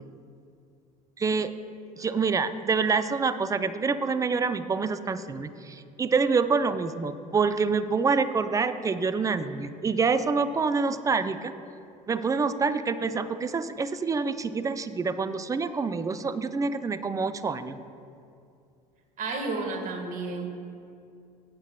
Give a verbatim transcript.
que yo, mira, de verdad es una cosa que tú quieres ponerme a llorar a mí, ponme esas canciones. Y te digo yo por lo mismo, porque me pongo a recordar que yo era una niña. Y ya eso me pone nostálgica, me pone nostálgica el pensar, porque esas, esa señora mi chiquita, chiquita, cuando sueña conmigo, eso, yo tenía que tener como ocho años. Hay una también.